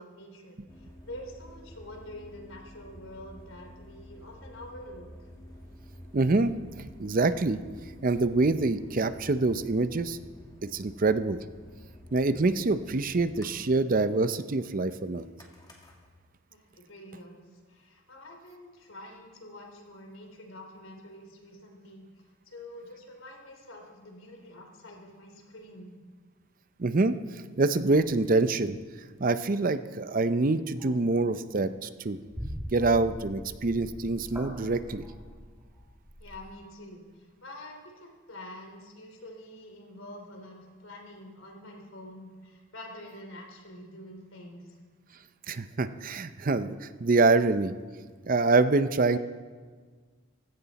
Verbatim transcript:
Me too. There's so much wonder in the natural world that we often overlook. Mm-hmm, exactly. And the way they capture those images, it's incredible. Now, it makes you appreciate the sheer diversity of life on Earth. It really does. Um, I've been trying to watch more nature documentaries recently to just remind myself of the beauty outside of my screen. Mm-hmm. That's a great intention. I feel like I need to do more of that to get out and experience things more directly. Yeah, me too. My weekend plans usually involve a lot of planning on my phone rather than actually doing things. The irony. Uh, I've been trying